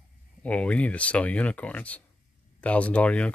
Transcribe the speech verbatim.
Well, we need to sell unicorns. Thousand dollar unicorn.